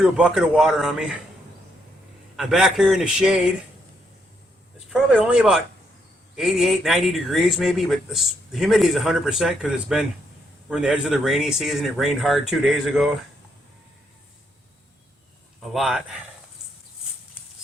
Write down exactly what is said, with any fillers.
A bucket of water on me. I'm back here in the shade. It's probably only about eighty-eight, ninety degrees maybe, but the, the humidity is one hundred percent because it's been, we're in the edge of the rainy season. It rained hard two days ago. A lot.